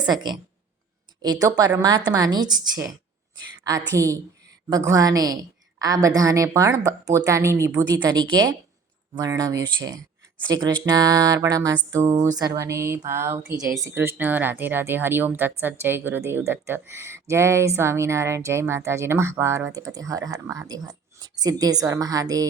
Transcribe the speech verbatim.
શકે? એ તો પરમાત્માની જ છે. આથી ભગવાને આ બધાને પણ પોતાની વિભૂતિ તરીકે વર્ણવ્યું છે. શ્રી કૃષ્ણાર્પણમસ્તુ. સર્વને ભાવથી જય શ્રી કૃષ્ણ. રાધે રાધે. હરિઓમ તત્સત. જય ગુરુદેવ દત્ત. જય સ્વામિનારાયણ. જય માતાજી. નમઃ પાર્વતી પતે. હર હર મહાદેવ. હર સિદ્ધેશ્વર મહાદેવ.